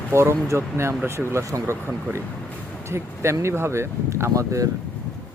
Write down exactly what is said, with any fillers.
পরম যত্নে আমরা সেগুলো সংরক্ষণ করি। ঠিক তেমনিভাবে আমাদের